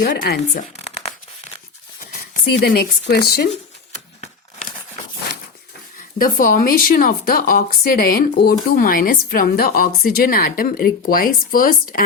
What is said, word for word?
your answer. See the next question. The formation of the oxide ion O two minus from the oxygen atom requires first